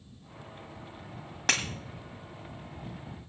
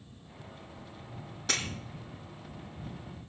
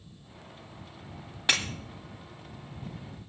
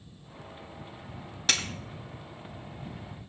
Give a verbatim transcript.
(no speech)